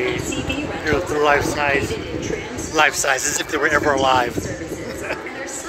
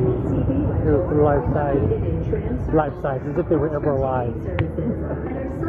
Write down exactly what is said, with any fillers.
Here's the life size. Life size, as if they were ever alive.